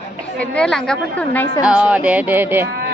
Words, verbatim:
เห็นเรื่องหลังก็เพิ่งตุนในเซิร์ฟอ๋อเดี๋ยวเดี๋ยวเดี๋ยว